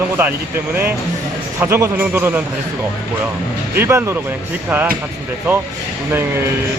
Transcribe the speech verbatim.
자전거도 아니기 때문에 자전거 전용 도로는 다닐 수가 없고요. 일반 도로 그냥 길가 같은 데서 운행을